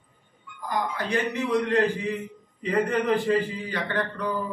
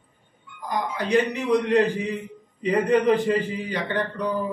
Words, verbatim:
అవన్నీ వదిలేసి ఏదేదో చేసి ఎక్కడెక్కడో